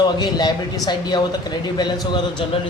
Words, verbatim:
तो again liability side दिया हुआ तो क्रेडिट बैलेंस होगा तो जनरली